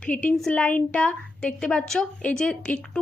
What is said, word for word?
fittings লাইনটা দেখতে পাচ্ছ, এই যে একটু